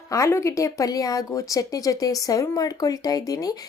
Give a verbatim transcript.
ಆಲೂಗೆಡ್ಡೆ ಪಲ್ಯ ಹಾಗೂ ಚಟ್ನಿ ಜೊತೆ ಸರ್ವ್ ಮಾಡ್ಕೊಳ್ತಾ ಇದ್ದೀನಿ.